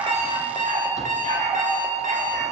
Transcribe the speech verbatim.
(no speech)